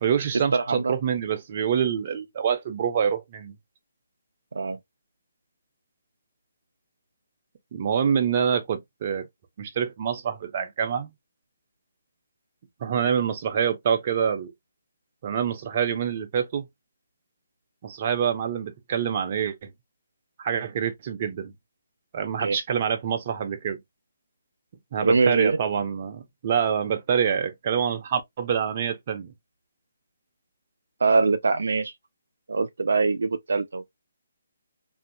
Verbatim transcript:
ما بيقولش دي الشمس مش الصراحه هتروح مني، بس بيقول ال... ال... وقت البروفا هيروح مني. اه. المهم ان انا كنت كنت مشترك في المسرح بتاع الجامعه. رحنا نعمل مسرحيه وبتاع كده. كنا نعمل مسرحيه اليومين اللي فاتوا. مسرحيه بقى يا معلم بتتكلم عن ايه؟ حاجه كريتيف جدا. ما حدش ايه؟ اتكلم عليها في المسرح قبل كده. انا روميو بتريق وجولييت. طبعا. لا انا بتريق، اتكلموا عن الحرب العالميه الثانيه. اه اللي بتاع ماشي. قلت بقى يجيبوا التالتة.